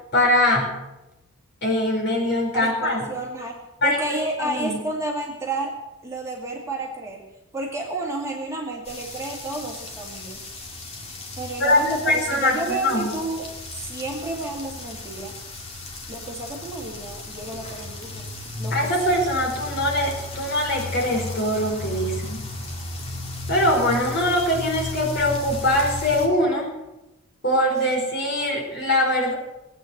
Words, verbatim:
para eh, medio encajar. Porque ahí, ahí es donde va a entrar lo de ver para creer. Porque uno genuinamente le cree todo a su familia. Genuinamente, personas yo veo que tú siempre me hablas mentiras. Lo que sea que tú me digas, yo no lo creo. A esa persona tú no, le, tú no le crees todo lo que dicen. Pero bueno, uno lo que tiene es que preocuparse uno por decir la verdad.